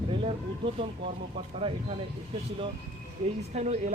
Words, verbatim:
রেলের ঊর্ধ্বতন কর্মকর্তারা এখানে এসেছিল। এই স্থানীয়